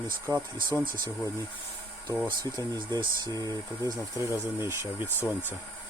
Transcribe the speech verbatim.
скат і сонце сьогодні, то освітленість десь приблизно в три рази нижча від сонця.